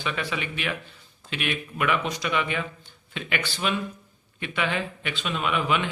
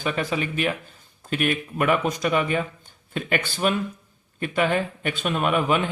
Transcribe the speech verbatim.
तक ऐसा लिख दिया, फिर ये एक बड़ा कोष्टक आ गया, फिर एक्स वन कितना है, एक्स वन हमारा वन है,